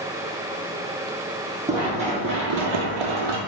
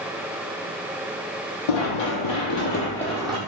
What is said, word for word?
(no speech)